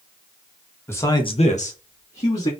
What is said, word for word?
Besides this, he was a